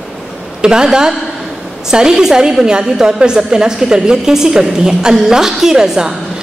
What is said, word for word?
इबादत सारी की सारी बुनियादी तौर पर ज़ब्त नफ्स की तरबियत कैसी करती हैं? अल्लाह की रज़ा